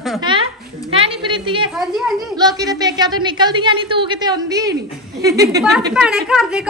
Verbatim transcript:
है है नहीं प्रीतीए? हाँ जी हाँ जी। लोकी दे पेकिया तो निकलदियां नहीं, तू किते आउंदी ही नहीं। बस भैणे घर दे